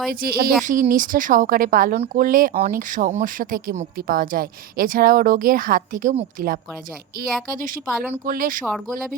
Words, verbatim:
হয় যে এই ওষুধ নিষ্ঠা সহকারে পালন করলে অনেক সমস্যা থেকে মুক্তি পাওয়া যায়। এছাড়াও রোগের হাত থেকেও মুক্তি লাভ করা যায়। এই একাদশী পালন করলে স্বর্গলাভে